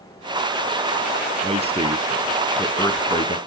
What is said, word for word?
Ice Age, the Earthquake of